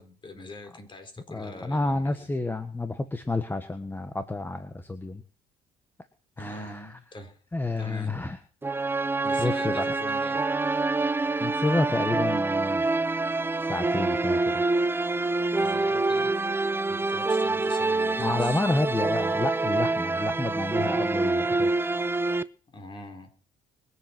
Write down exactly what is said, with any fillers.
بمزاجك انت عايز آه، تاكلها. انا عن نفسي ما بحطش ملح عشان اقطع صوديوم. اه ت- تمام. آه، بص بتسيبها قد ايه في بقى، الفرن بقى؟ نسيبها تقريبا ساعتين حاجة كده، يا راجل، انت كده بتستعمل في سن على نار البطاطس. هادية بقى. لا، اللحمة اللحمة بنعملها قبل البطاطس. اه